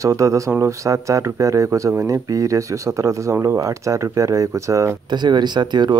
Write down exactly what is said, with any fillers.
चौध दशमलव सात चार रुपियाँ रहेको छ भने पी रेसियो सत्र दशमलव आठ चार रुपियाँ रहेको छ। त्यसै गरी साथीहरू